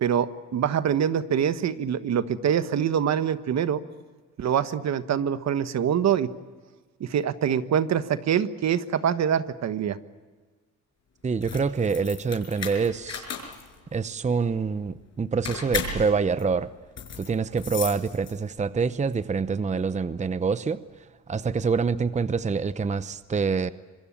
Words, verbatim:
pero vas aprendiendo experiencia y lo, y lo que te haya salido mal en el primero, lo vas implementando mejor en el segundo y, y hasta que encuentres aquel que es capaz de darte estabilidad. Sí, yo creo que el hecho de emprender es, es un, un proceso de prueba y error. Tú tienes que probar diferentes estrategias, diferentes modelos de, de negocio, hasta que seguramente encuentres el, el que más te,